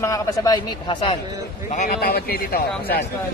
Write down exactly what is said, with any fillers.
Mga kapasabay, meet Hasan. Makakatawad kayo dito, Hasan.